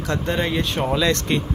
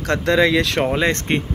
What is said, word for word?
खद्दर है, ये शॉल है इसकी।